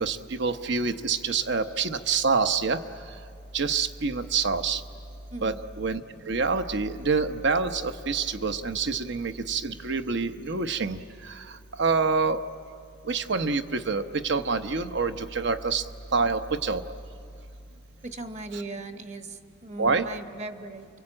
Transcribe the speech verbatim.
because people feel it is just a peanut sauce, yeah, just peanut sauce. But when in reality, the balance of vegetables and seasoning make it incredibly nourishing. Uh, which one do you prefer, pecel Madiun or Yogyakarta style pecel? Puchang Madiun is mm, Why? my favorite.